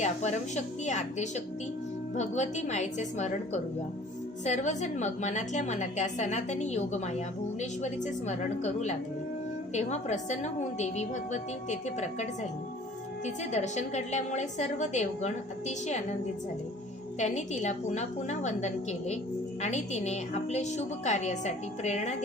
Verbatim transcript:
या परमशक्ती आद्यशक्ती भगवती मायेचे स्मरण करूया. सर्वजण मग मनातल्या मनात त्या सनातनी योगमाया भुवनेश्वरीचे स्मरण करू लागले. तेव्हा प्रसन्न होऊन देवी भगवती तेथे प्रकट झाली. तिचे दर्शन घडल्यामुळे सर्व देवगण अतिशय आनंदित झाले. त्यांनी तिला पुन्हा पुन्हा वंदन केले आणि तिने आपले शुभ कार्यासाठी प्रेरणा